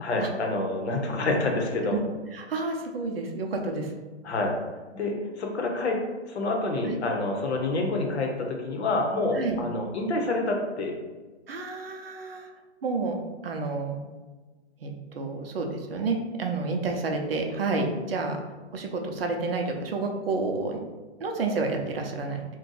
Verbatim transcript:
はい、あの、なんとか会えたんですけど。ああ、すごいです。良かったです。はい。で、そっからかえその後に、はい。あの、そのにねんごに帰った時には、もう、はい。あの、引退されたってああ、もう、あの、えっと、そうですよね。あの、引退されて、はい、じゃあ、お仕事されてないというか、小学校の先生はやってらっしゃらないって